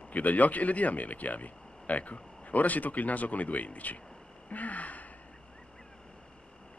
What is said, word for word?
Chiuda gli occhi e le dia a me le chiavi. Ecco, ora si tocca il naso con i due indici.